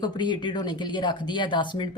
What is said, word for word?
को pre heated होने के लिए रख दिया दस मिनट